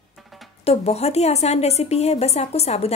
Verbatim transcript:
तो बहुत ही आसान रेसिपी है, बस आपको साबुदाना